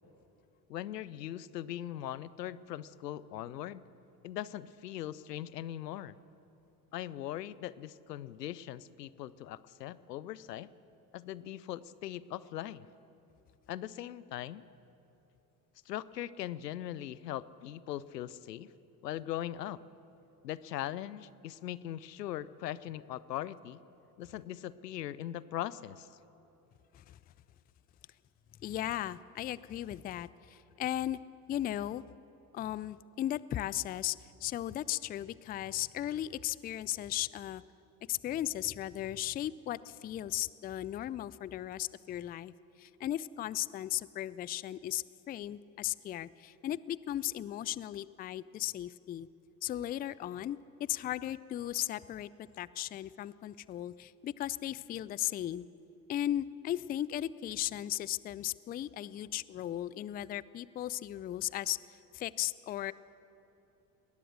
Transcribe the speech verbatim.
When you're used to being monitored from school onward, it doesn't feel strange anymore. I worry that this conditions people to accept oversight as the default state of life. At the same time, structure can genuinely help people feel safe while growing up. The challenge is making sure questioning authority doesn't disappear in the process. Yeah, I agree with that. And, you know, um, in that process, so that's true because early experiences, uh, experiences rather, shape what feels the normal for the rest of your life. And if constant supervision is framed as care, and it becomes emotionally tied to safety. So later on, it's harder to separate protection from control because they feel the same. And I think education systems play a huge role in whether people see rules as fixed or